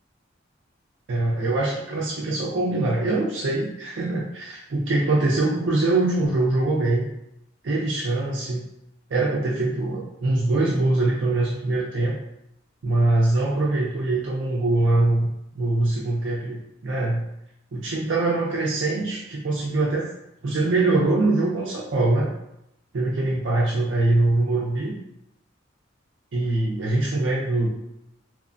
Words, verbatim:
É, eu acho que classifica só com o milagre. Eu não sei o que aconteceu, que o Cruzeiro no último jogo jogou bem, teve chance, era para ter feito uns dois gols ali, pelo menos no primeiro tempo, mas não aproveitou e aí tomou um gol lá no, no, no segundo tempo, né? O time estava numa crescente, que conseguiu até. O Cruzeiro melhorou no jogo com o São Paulo, né? Teve aquele empate aí no, no Morumbi, e a gente não ganha do.